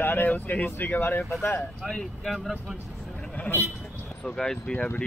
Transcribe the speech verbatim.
अरे उसके हिस्ट्री के बारे में पता है? So guys, we have